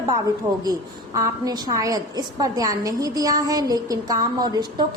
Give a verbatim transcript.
प्रभावित होगी। आपने शायद इस पर ध्यान नहीं दिया है, लेकिन काम और रिश्तों